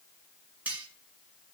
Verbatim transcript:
(no speech)